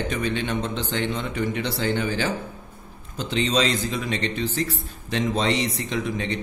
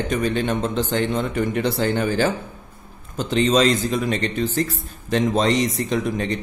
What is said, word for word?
ഏറ്റവും വലിയ നമ്പറിന്റെ സൈൻ എന്ന് പറഞ്ഞാൽ ട്വന്റിയുടെ സൈനാണ് വരിക. അപ്പോൾ three Y is equal to negative six, then Y is equal to negative